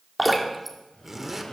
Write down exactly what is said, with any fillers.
(no speech)